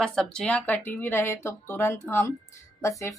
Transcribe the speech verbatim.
पास सब्जियां कटी हुई रहे तो तुरंत हम बस ये